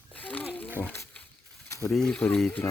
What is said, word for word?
พอดีพอดีพี่น้อง